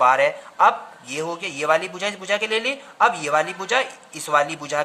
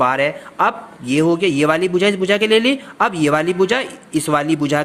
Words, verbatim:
बार है। अब ये हो गया, ये वाली भुजा इस भुजा के ले ली, अब ये वाली भुजा इस वाली भुजा